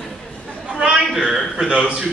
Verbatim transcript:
Grindr, for those who